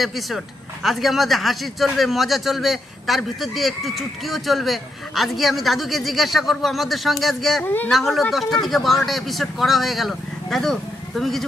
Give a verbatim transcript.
Episode আজকে আমাদের হাসি চলবে, মজা চলবে, তার ভিতর দিয়ে একটু চুটকিও চলবে। আজকে আমি দাদুকে জিজ্ঞাসা করব, আমাদের সঙ্গে আজকে না হলো দশটা থেকে বারোটা এপিসোড করা হয়ে গেল। দাদু তুমি কিছু